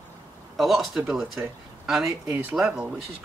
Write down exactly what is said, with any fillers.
a lot of stability, and it is level, which is